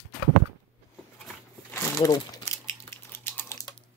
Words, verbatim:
little